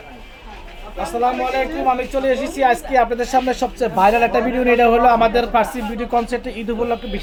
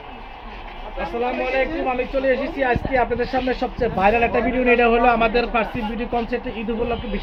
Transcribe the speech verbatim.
আসসালামু আলাইকুম, আমি চলে এসেছি আজকে আপনাদের সামনে সবচেয়ে ভাইরাল একটা ভিডিও নিয়ে। এটা হলো আমাদের পার্সি বিউটি কনসেপ্টে ঈদ উপলক্ষে